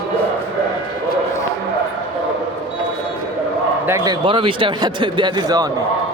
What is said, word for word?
দেখ দেখ বড় বিশটা দেয়া দিস অনেক